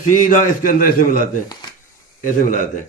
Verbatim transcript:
सीधा इसके अंदर ऐसे मिलाते हैं, ऐसे मिलाते हैं।